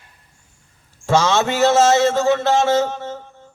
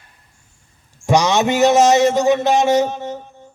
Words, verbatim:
പാപികളായത് കൊണ്ടാണ്